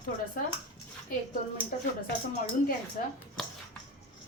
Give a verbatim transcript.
थोडंसं एक दोन मिनटं थोडंसं असं मळून घ्यायचं.